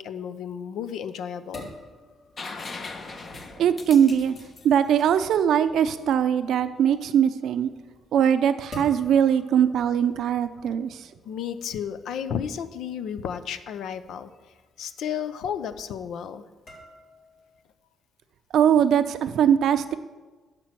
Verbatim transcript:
a movie movie enjoyable. It can be, but I also like a story that makes me think or that has really compelling characters. Me too. I recently rewatched Arrival. Still hold up so well. Oh, that's a fantastic.